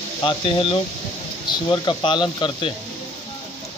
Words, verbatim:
आते हैं लोग, सूअर का पालन करते हैं।